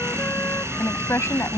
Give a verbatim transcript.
an expression that